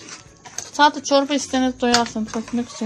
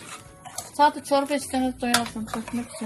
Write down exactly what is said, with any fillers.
Salata çorba istenir doyarsın. Takmak için.